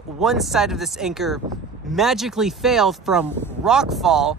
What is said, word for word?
one side of this anchor magically failed from rock fall,